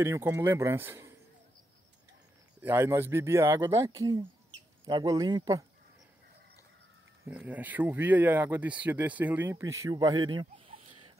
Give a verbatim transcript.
como lembrança. E aí nós bebíamos água daqui, água limpa. Chovia e a água descia desses limpos, enchia o barreirinho.